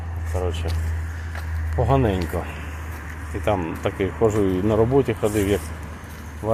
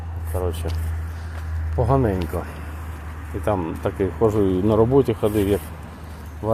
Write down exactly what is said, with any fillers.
Коротше, поганенько. І там таки хожу, на роботі ходив, як